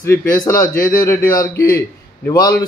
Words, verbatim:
శ్రీ పేసల జయదేవ్ రెడ్డి గారికి నివాళులు